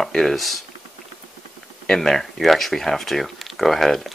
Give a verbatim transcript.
it is in there. You actually have to go ahead